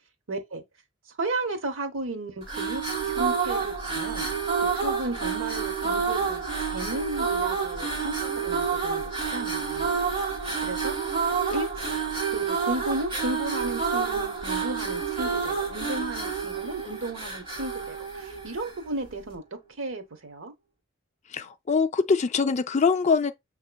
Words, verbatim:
왜 서양에서 하고 있는 근육 형태를 보면 그쪽은 정말로 경기를 재능이라고 생각을 하거든요, 시장에는. 그래서 일 그 공부는 공부하는 친구는 공부하는 친구대로, 운동하는 친구는 운동하는 친구대로 이런 부분에 대해서는 어떻게 보세요? 어 그것도 좋죠. 근데 그런 거는